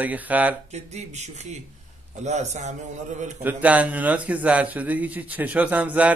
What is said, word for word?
اگه خر جدی بیشوخی حالا اصلا همه اونا رو ول کن. تو دندونات که زرد شده هیچی، چشات هم زرد